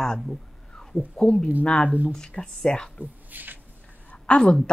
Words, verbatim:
O combinado não fica certo. A vantagem